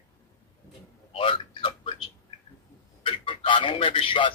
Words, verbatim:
और सब कुछ बिल्कुल कानून में विश्वास